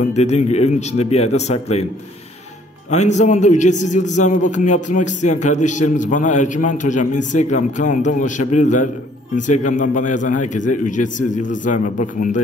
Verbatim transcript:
Dediğim gibi evin içinde bir yerde saklayın. Aynı zamanda ücretsiz yıldızlama bakımı yaptırmak isteyen kardeşlerimiz bana Ercüment Hocam Instagram kanalından ulaşabilirler. Instagram'dan bana yazan herkese ücretsiz yıldızlama bakımında